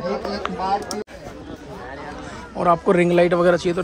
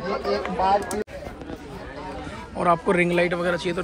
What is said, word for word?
और आपको ring light वगैरह चाहिए तो